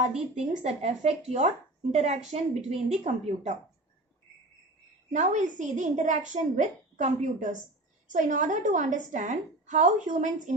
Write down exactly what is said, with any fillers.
are the things that affect your interaction between the computer. Now we'll see the interaction with computers. So in order to understand how humans